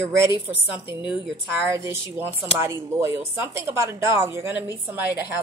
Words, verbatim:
You're ready for something new. You're tired of this. You want somebody loyal. Something about a dog. You're going to meet somebody that has